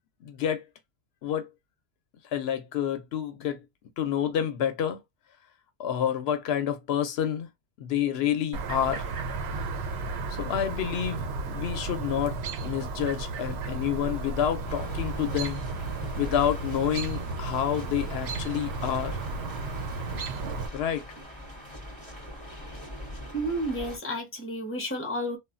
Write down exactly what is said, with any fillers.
get what like uh, to get to know them better, or what kind of person they really are. So I believe we should not misjudge an- anyone without talking to them, without knowing how they actually are, right? Mhm, yes, actually, we should all